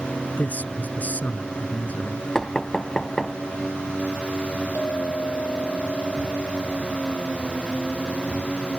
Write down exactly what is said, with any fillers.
This was the son of England.